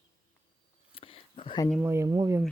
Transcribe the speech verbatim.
Kochani moje, mówią,